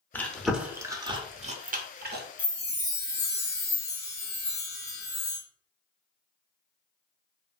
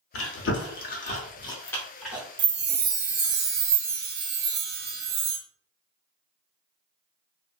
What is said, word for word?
(no speech)